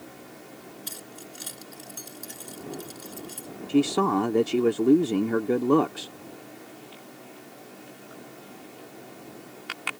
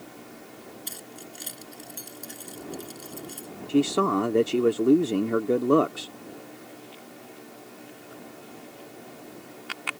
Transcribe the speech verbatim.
She saw that she was losing her good looks.